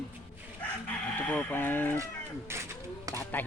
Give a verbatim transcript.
Ito po pang tatay.